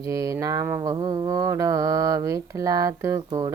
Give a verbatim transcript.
जे नाम बहु गोड विठ्ठला तू कोड